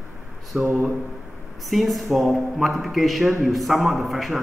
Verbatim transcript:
So since for multiplication you sum up the fraction